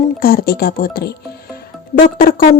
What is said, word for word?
Kartika Putri. Dokter Kom